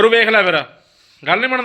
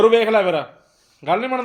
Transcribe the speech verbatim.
ਵੇਖ ਲੈ ਫਿਰ ਗੱਲ ਨਹੀਂ